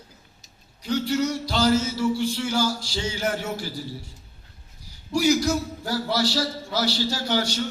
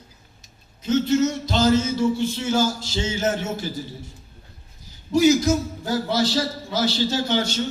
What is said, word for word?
Kültürü, tarihi dokusuyla şehirler yok edilir. Bu yıkım ve vahşet, vahşete karşı